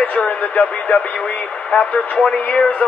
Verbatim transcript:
In the W W E after twenty years of